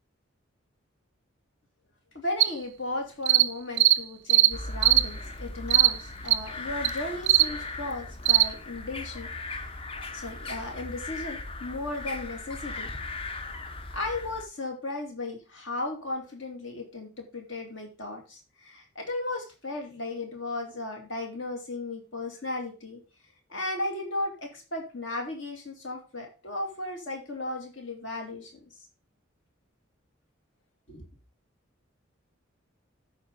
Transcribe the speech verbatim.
When I pause for a moment to check the surroundings, it announced, uh, your journey seems caused by indecision, sorry, uh, indecision more than necessity. I was surprised by how confidently it interpreted my thoughts. It almost felt like it was uh, diagnosing my personality, and I did not expect navigation software to offer psychological evaluations.